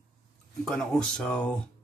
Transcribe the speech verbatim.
I'm gonna also